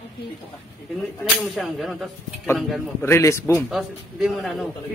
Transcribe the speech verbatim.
Okay. Ito ka. Ilagay mo siya ng gano'n, tapos tinanggal mo. Release, boom. Tapos hindi mo na ano.